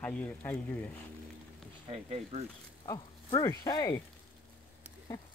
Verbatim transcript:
How you how you do this? Hey, hey, Bruce. Oh, Bruce, hey.